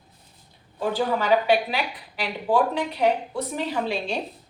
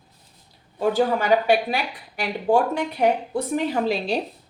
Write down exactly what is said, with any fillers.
और जो हमारा पेक नेक एंड बोट नेक है उसमें हम लेंगे